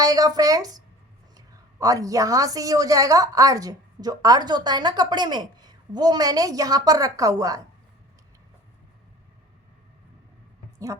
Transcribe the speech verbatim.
आएगा फ्रेंड्स, और यहाँ से ये हो जाएगा अर्ज। जो अर्ज होता है ना कपड़े में, वो मैंने यहाँ पर रखा हुआ है, यहाँ